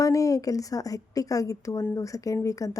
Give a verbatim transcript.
ತುಂಬಾ ಕೆಲಸ ಹೆಕ್ಟಿಕ್ ಆಗಿತ್ತು ಒಂದು ಸೆಕೆಂಡ್ ವೀಕ್ ಅಂತ